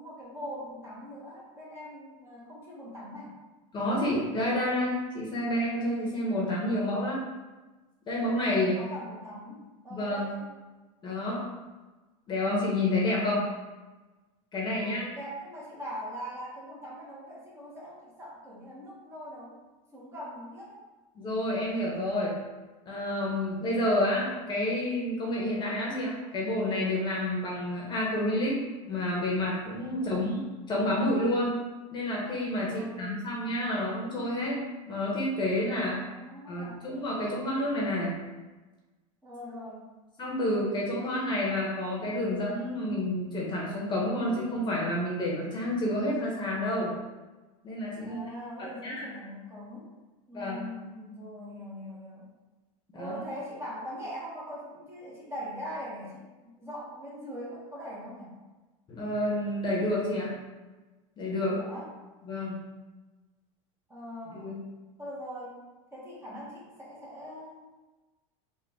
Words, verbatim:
Một cái bồn tắm nữa, bên em không chuyên bồn tắm này. Có chị, đây đây đây, chị xem đây em cho chị xem bồn tắm nhiều mẫu lắm. Đây mẫu này. Có cả bồn tắm. Vâng. Đó. Đẹp không? Chị nhìn thấy đẹp không? Cái này nhá. Đẹp, nhưng mà chị bảo là là cái bồn tắm này nó vệ sinh nó dễ, chị sợ kiểu như là nước nôi nó xuống gầm tiếp ấy. Rồi em hiểu rồi. À, bây giờ á cái công nghệ hiện đại lắm chị ạ. Cái bồn này được làm bằng acrylic mà bề mặt cũng chống chống bám bụi luôn, nên là khi mà chị tắm xong nhá là nó cũng trôi hết. Và nó thiết kế là uh, trũng vào cái chỗ thoát nước này này. Xong từ cái chỗ thoát này là có cái đường dẫn mình chuyển thẳng xuống cống luôn, chứ không phải là mình để nó trang chứa hết ra sàn đâu. Nên là chị bật nhá. Vâng. Rồi rồi rồi. Ờ, thế chị bảo có nhẹ không, có chị đẩy ra để chị dọn bên dưới có đẩy không nhỉ? Ờ, đẩy được chị ạ. Đẩy được. Vâng. Ờ, thôi rồi. Thế thì khả năng chị sẽ sẽ